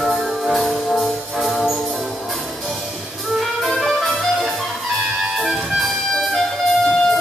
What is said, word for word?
(no speech)